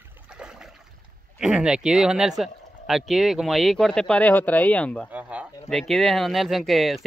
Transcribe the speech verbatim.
De aquí dijo Nelson, aquí como ahí corte parejo traían, va. Ajá. De aquí dijo Nelson que